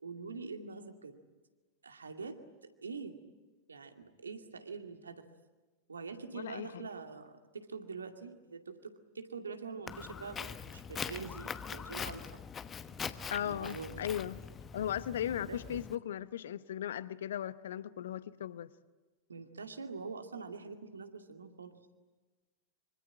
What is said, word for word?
قولوا لي إيه المغزى بجد، حاجات إيه، يعني إيه الس إيه الهدف؟ وعيال كتير ولا بقى أي حاجة. داخلة تيك توك دلوقتي، ده تيك توك تيك توك دلوقتي هو المنتشر بقى بالreels والحاجات آه، دي. أيوه. هو أصلًا تقريبًا ما يعرفوش فيسبوك، ما يعرفوش إنستجرام قد كده ولا الكلام ده كله، هو تيك توك بس. منتشر وهو أصلًا عليه حاجات مش مناسبة لسنهم خالص.